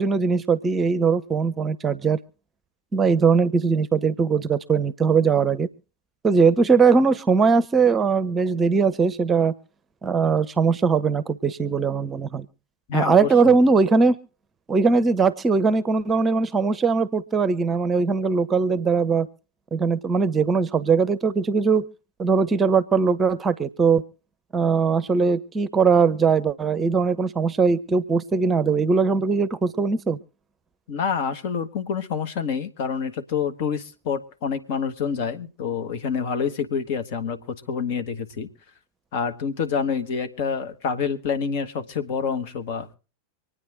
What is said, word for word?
জন্য জিনিসপাতি, এই ধরো ফোন, ফোনের চার্জার বা এই ধরনের কিছু জিনিসপাতি একটু গোছগাছ করে নিতে হবে যাওয়ার আগে। তো যেহেতু সেটা এখনো সময় আছে, আহ, বেশ দেরি আছে, সেটা আহ, সমস্যা হবে না খুব বেশি বলে আমার মনে হয়। আহ, হ্যাঁ, আরেকটা কথা অবশ্যই। বন্ধু, ওইখানে ওইখানে যে যাচ্ছি ওইখানে কোনো ধরনের মানে সমস্যায় আমরা পড়তে পারি কিনা, মানে ওইখানকার লোকালদের দ্বারা, বা ওইখানে তো মানে যে কোনো সব জায়গাতেই তো কিছু কিছু ধরো চিটার বাটপার লোকরা থাকে তো। আহ, আসলে কি করার যায়, বা এই ধরনের কোনো সমস্যায় কেউ পড়ছে কিনা আদৌ, এগুলো সম্পর্কে কি একটু খোঁজ খবর নিছো? না, আসলে ওরকম কোনো সমস্যা নেই, কারণ এটা তো টুরিস্ট স্পট, অনেক মানুষজন যায় তো। এখানে ভালোই সিকিউরিটি আছে, আমরা খোঁজ খবর নিয়ে দেখেছি। আর তুমি তো জানোই যে একটা ট্রাভেল প্ল্যানিং এর সবচেয়ে বড় অংশ বা